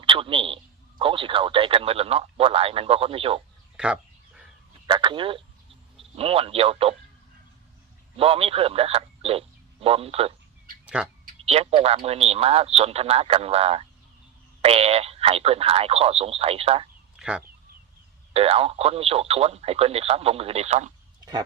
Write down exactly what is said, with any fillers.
ชุดนี้คงสิเข้าใจกันหมดแล้วเนาะบ่หลายมันบ่คนมีโชคครับก็คือม้วนเดียวจบบ่มีเพิ่มนะครับเลขบ่มีเพิ่มครับเพียงแต่ว่ามื้อนี้มาสนทนากันว่าแปลให้เพิ่นหายข้อสงสัยซะครับเออเอาคนมีโชคทวนให้เพิ่นได้ฟังผมก็ได้ฟังครับ